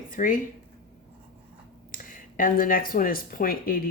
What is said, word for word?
three. And the next one is zero point eight